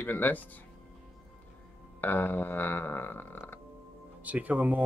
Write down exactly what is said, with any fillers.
event list. Uh, so you cover more